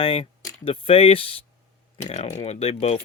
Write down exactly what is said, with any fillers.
The face, you know, they both